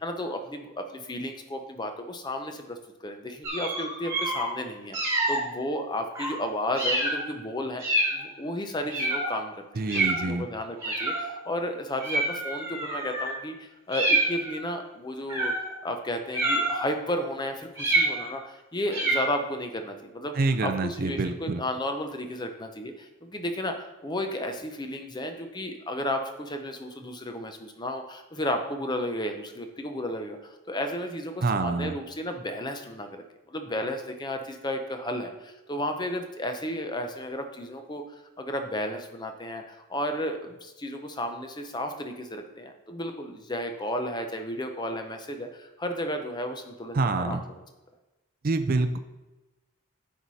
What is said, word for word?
है ना? तो अपनी अपनी फीलिंग्स को, अपनी बातों को सामने से प्रस्तुत करें। देखिए कि आपके व्यक्ति आपके सामने नहीं है, तो वो आपकी जो आवाज़ है, वो जो उनके बोल हैं, वो ही सारी चीज़ों को काम करते हैं। तो जी, इन जी। चीज़ों का ध्यान रखना चाहिए और साथ ही साथ ना फ़ोन के ऊपर मैं कहता हूँ कि अ, इतनी अपनी ना वो जो आप कहते हैं कि हाइपर होना या फिर खुशी होना ना, ये ज़्यादा आपको नहीं करना चाहिए। मतलब नहीं करना आपको चाहिए, सिचुएशन को एक बिल्कुल। हाँ, नॉर्मल तरीके से रखना चाहिए। क्योंकि देखिए ना, वो एक ऐसी फीलिंग्स हैं जो कि अगर आपको शायद महसूस हो, दूसरे को महसूस ना हो, तो फिर आपको बुरा लगेगा या दूसरे व्यक्ति को बुरा लगेगा। तो ऐसे में चीज़ों को सामान्य हाँ। रूप से ना बैलेंस्ड बना के रखें। मतलब बैलेंस देखें, हर चीज़ का एक हल है। तो वहाँ पे अगर ऐसे ही ऐसे में अगर आप चीज़ों को अगर आप बैलेंस बनाते हैं और चीज़ों को सामने से साफ तरीके से रखते हैं, तो बिल्कुल चाहे कॉल है, चाहे वीडियो कॉल है, मैसेज है, हर जगह जो है वो संतुलन जो है आराम हाँ। से बन सकता है। जी, बिल्कु